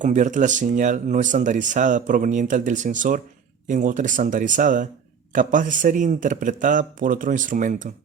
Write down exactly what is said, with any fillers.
convierte la señal no estandarizada proveniente del sensor en otra estandarizada, capaz de ser interpretada por otro instrumento.